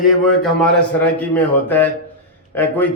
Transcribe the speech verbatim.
ये वो एक हमारा सराकी में होता है, कोई